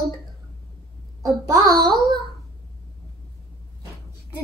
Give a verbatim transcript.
a ball.